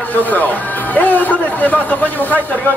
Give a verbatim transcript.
ちょっとえーとですね、まあそこにも書いてあるように